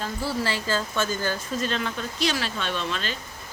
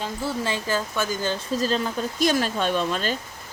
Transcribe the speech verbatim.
কারণ দুধ নাই কদিন ধরে সুজি রান্না করে কি এমনি খাওয়াইবো আমারে?